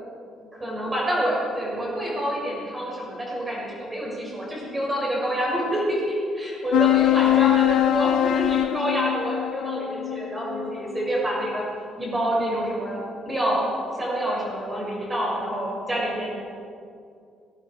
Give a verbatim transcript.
可能吧，但我对，我会煲一点汤什么，但是我感觉这个没有技术啊，就是丢到那个高压锅里面，我都没有买专门的锅，就是一个高压锅丢到里面去，然后你自己随便把那个一包那种什么料、香料什么的往里面一倒，然后加点盐，